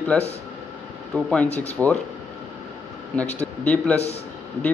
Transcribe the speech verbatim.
plus two point six four. Next d plus d